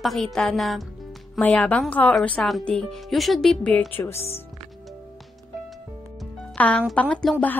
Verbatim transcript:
pakita na mayabang ka or something, you should be virtuous. Ang pangatlong bahagi